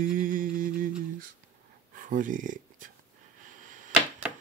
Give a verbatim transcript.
forty-eight.